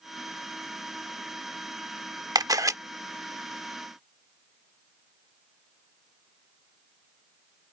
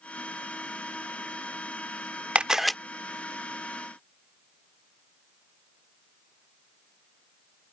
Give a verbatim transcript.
(no speech)